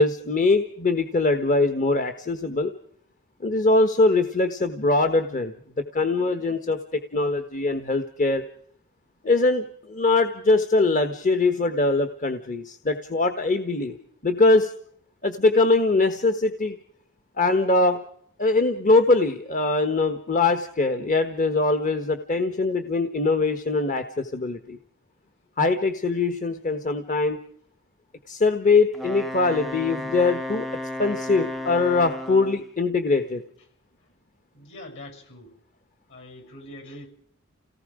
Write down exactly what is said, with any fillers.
This make medical advice more accessible, and this also reflects a broader trend. The convergence of technology and healthcare isn't not just a luxury for developed countries. That's what I believe, because it's becoming necessity, and uh, in globally uh, in a large scale. Yet there's always a tension between innovation and accessibility. High tech solutions can sometimes exacerbate inequality if they are too expensive or uh, poorly integrated. Yeah, that's true. I truly agree.